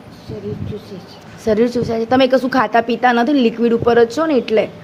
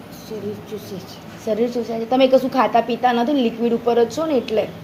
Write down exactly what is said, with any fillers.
શરીર ચૂસે છે શરીર ચૂસે છે તમે કશું ખાતા પીતા નથી લિક્વિડ ઉપર જ છો ને એટલે